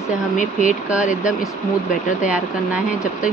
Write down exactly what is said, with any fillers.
से हमें फेंट कर एकदम स्मूथ बैटर तैयार करना है। जब तक